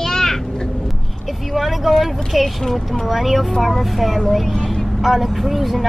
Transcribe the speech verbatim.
Yeah. If you want to go on vacation with the Millennial Farmer family on a cruise in